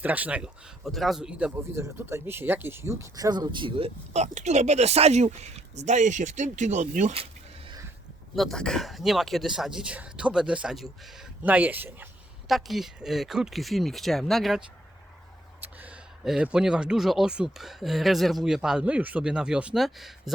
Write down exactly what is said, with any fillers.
strasznego. Od razu idę, bo widzę, że tutaj mi się jakieś juki przewróciły, które będę sadził, zdaje się, w tym tygodniu. No tak, nie ma kiedy sadzić, to będę sadził na jesień. Taki e, krótki filmik chciałem nagrać, e, ponieważ dużo osób rezerwuje palmy już sobie na wiosnę.